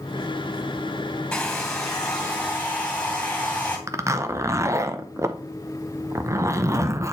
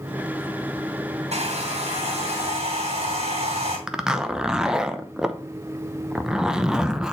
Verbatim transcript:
(no speech)